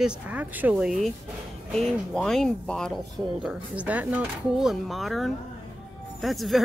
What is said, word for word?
is actually a wine bottle holder. Is that not cool and modern? That's very